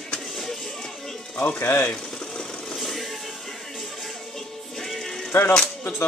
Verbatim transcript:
Okay. Fair enough. Good stuff.